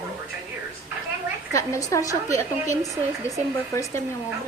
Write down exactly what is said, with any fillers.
Nag-start siya kay atong quince December, first time yung obra.